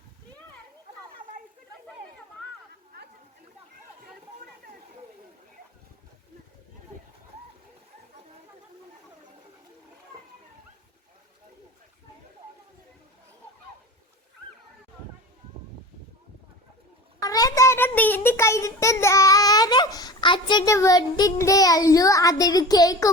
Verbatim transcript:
നീന്തി കഴിഞ്ഞിട്ട് നേരെ അച്ഛന്റെ വെഡിങ് ഡേ അല്ലു അതിന് കേക്ക്